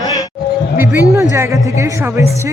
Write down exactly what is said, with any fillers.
বিভিন্ন জায়গা থেকে সব এসছে।